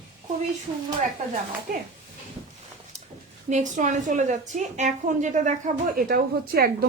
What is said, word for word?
খুবই সুন্দর একটা জামা। ওকে, নেক্সট ওয়ানে চলে যাচ্ছি। এখন যেটা দেখাবো এটাও হচ্ছে একদম